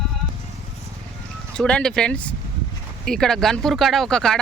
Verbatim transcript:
చూడండి ఫ్రెండ్స్, ఇక్కడ గన్పూర్ కాడ ఒక కాడ